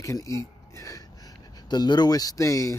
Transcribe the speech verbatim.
can eat the littlest thing